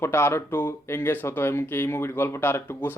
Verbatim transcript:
গল্পটা আরও একটু এঙ্গেজ হতো এবং কি এই মুভির গল্পটা আর একটু